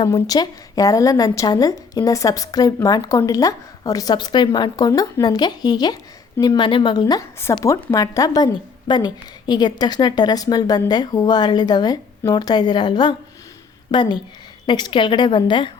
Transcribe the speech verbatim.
ಮುಂಚೆ ಯಾರೆಲ್ಲ ನನ್ನ ಚಾನಲ್ ಇನ್ನು ಸಬ್ಸ್ಕ್ರೈಬ್ ಮಾಡ್ಕೊಂಡಿಲ್ಲ ಅವರು ಸಬ್ಸ್ಕ್ರೈಬ್ ಮಾಡಿಕೊಂಡು ನನಗೆ ಹೀಗೆ ನಿಮ್ಮ ಮನೆ ಮಗಳನ್ನ ಸಪೋರ್ಟ್ ಮಾಡ್ತಾ ಬನ್ನಿ ಬನ್ನಿ ಈಗ ಎದ್ದ ತಕ್ಷಣ ಟೆರೆಸ್ ಮೇಲೆ ಬಂದೆ, ಹೂವು ಅರಳಿದ್ದಾವೆ ನೋಡ್ತಾ ಇದ್ದೀರಾ ಅಲ್ವಾ. ಬನ್ನಿ ನೆಕ್ಸ್ಟ್ ಕೆಳಗಡೆ ಬಂದೆ,